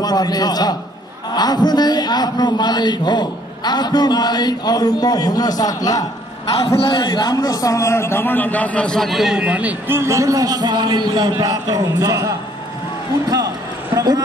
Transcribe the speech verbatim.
पर्नेछ। आफू नै आफ्नो मालिक हो, आफ्नो मालिक अरूको हुन सक्ला। आफूलाई राम्रोसँग दमन गर्न सक्यो भने दुर्लभ स्वामित्व प्राप्त हुन्छ।